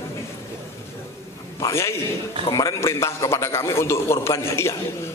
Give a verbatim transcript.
Pak Yai, kemarin perintah kepada kami untuk korban ya, iya.